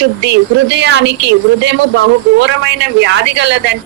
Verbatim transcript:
శుద్ధి హృదయానికి హృదయము బహు ఘోరమైన వ్యాధి గలదంటే